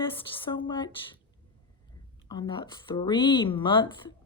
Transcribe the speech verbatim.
missed so much on that three month